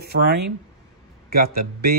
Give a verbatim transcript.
frame, got the big